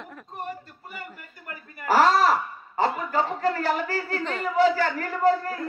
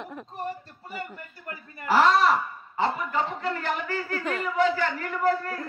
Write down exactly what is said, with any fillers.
అప్పుడు గప్పుకొని ఎల్ల తీసి నీళ్లు పోసి నీళ్లు పోసి